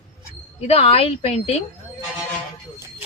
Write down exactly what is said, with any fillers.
இது oil painting.